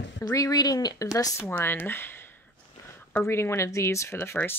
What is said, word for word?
rereading this one, or reading one of these for the first